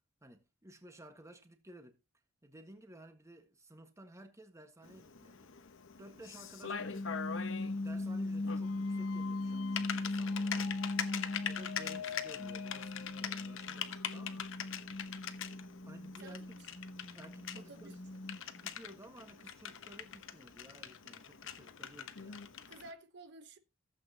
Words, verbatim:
Hani üç beş arkadaş gidip geliyorduk. E dediğin gibi hani bir de sınıftan herkes dershane dört beş arkadaş Slightly far away. Dershane ücreti çok yüksek geliyordu şu an. Hani bir erkek erkek çocukları gidiyordu ama hani kız çocukları gitmiyordu ya. Çok çocukları yoktu yani. Kız erkek olduğunu düşün.